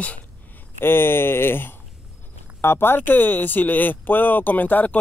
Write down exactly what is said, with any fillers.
Eh, aparte, si les puedo comentar cosas